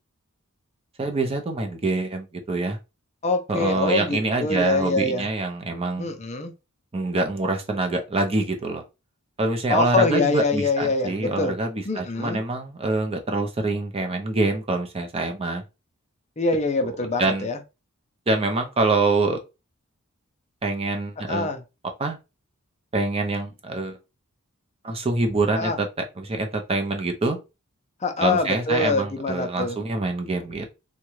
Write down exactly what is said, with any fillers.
Saya biasanya tuh main game gitu ya, Oke, heeh, oh yang ini gitu, aja ya ya ya. hobinya yang emang Mhm. enggak nguras tenaga lagi gitu loh. Kalau misalnya Oh, olahraga iya juga iya iya bisa iya iya, sih, betul, olahraga bisa, cuman mhm. emang, eee, nggak terlalu sering kayak main game kalau misalnya saya mah, Iya iya iya, gitu. betul banget Dan ya. dan memang kalau pengen, heeh, Heeh. apa, pengen yang, eee, langsung hiburan Heeh. enterte maksudnya entertainment gitu, kalau Heeh, misalnya saya betul, emang, gimana eee, tuh? langsungnya main game gitu.